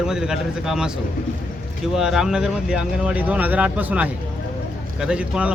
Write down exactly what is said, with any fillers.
मधील गटारीचं काम असो किंवा रामनगरमधली अंगणवाडी दोन हजार आठ पासून आहे. कदाचित कोणाला